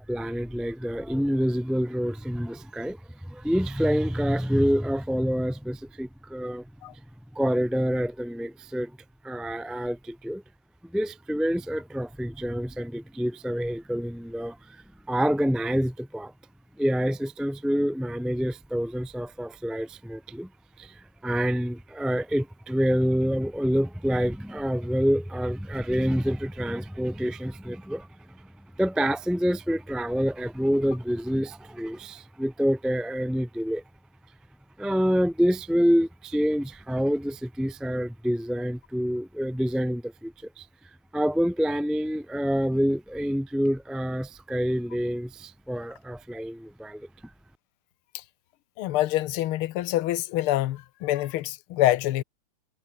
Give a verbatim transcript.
planet like the invisible roads in the sky. Each flying cars will uh, follow a specific uh, corridor at the mixed uh, altitude. This prevents a traffic jams and it keeps a vehicle in the organized path. A I systems will manage thousands of uh, flights smoothly, and uh, it will look like a well uh, arranged transportation network. The passengers will travel above the busy streets without uh, any delay. Uh, this will change how the cities are designed to uh, designed in the futures. Urban planning uh, will include uh, sky lanes for uh, flying mobility. Emergency medical service will um, benefits gradually.